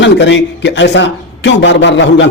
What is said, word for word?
करें कि ऐसा क्यों बार बार राहुल गांधी